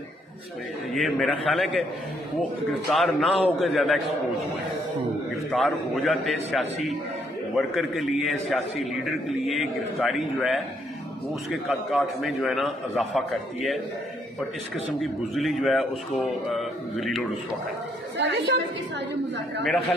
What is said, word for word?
ये मेरा ख्याल है कि वो गिरफ्तार ना होकर ज्यादा एक्सपोज हुए हैं। गिरफ्तार हो जाते सियासी वर्कर के लिए, सियासी लीडर के लिए गिरफ्तारी जो है वो उसके कद काठ में जो है ना इजाफा करती है और इस किस्म की बुज़दिली जो है उसको ज़लील व रुस्वा करती है। मेरा ख्याल